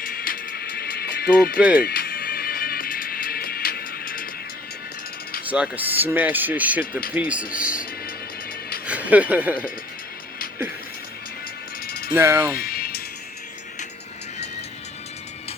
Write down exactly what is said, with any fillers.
Too big. So I can smash your shit to pieces. Now,